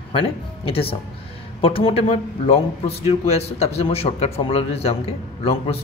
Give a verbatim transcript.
হয়নে এতিয়া চাওক প্ৰথমতে মই লং প্ৰচিডিউৰ কৈ আছোঁ তাৰপিছত মই শৰ্টকাট ফৰ্মুলালৈ যামগৈ লং